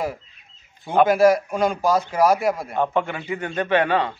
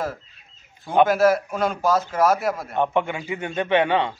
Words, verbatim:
ਸੂ ਪੈਂਦਾ ਉਹਨਾਂ ਨੂੰ ਪਾਸ ਕਰਾ ਤੇ ਆਪਾਂ ਆਪਾਂ ਗਾਰੰਟੀ ਦਿੰਦੇ ਪਏ ਨਾ।